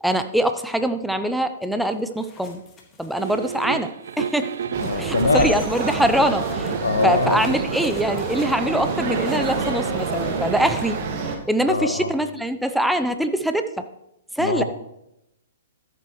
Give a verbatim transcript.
انا ايه اقصى حاجه ممكن اعملها؟ ان انا البس نص كم. طب انا برضو سقعانه. سوري، انا برضه حرانه. ف- فاعمل ايه يعني؟ ايه اللي هعمله اكتر من ان انا لابسه نص مثلا؟ فده اخري. انما في الشتاء مثلا انت سقعان هتلبس هتدفى، سهله.